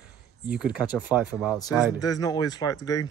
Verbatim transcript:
you could catch a flight from outside. There's, there's not always flights going